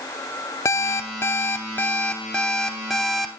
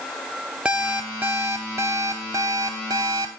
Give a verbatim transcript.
(no speech)